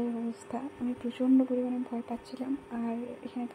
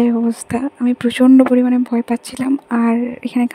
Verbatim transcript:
এই অবস্থা, আমি প্রচণ্ড পরিমাণে ভয় পাচ্ছিলাম। আর এখানে